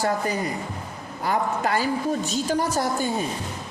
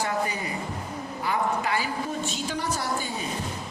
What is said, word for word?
चाहते हैं, आप टाइम को जीतना चाहते हैं,